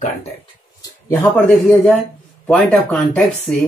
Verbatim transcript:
Contact. यहां पर देख लिया जाए, पॉइंट ऑफ कांटेक्ट से